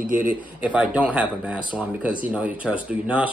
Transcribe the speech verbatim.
get it if I don't have a mask on, because, you know, it tries through your nostrils.